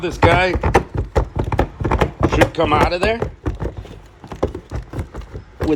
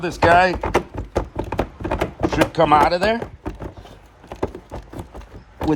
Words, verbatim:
This guy should come out of there.